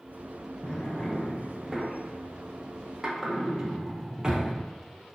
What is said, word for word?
(no speech)